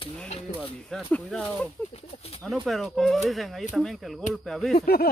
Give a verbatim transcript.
Si no, yo iba a avisar, cuidado. Ah, no, pero como dicen ahí también que el golpe avisa.